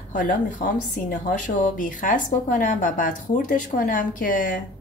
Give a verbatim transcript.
حالا میخوام سینه هاشو بیخست بکنم و بعد خوردش کنم که